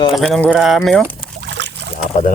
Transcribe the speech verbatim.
Laki ng gurami oh. Lapad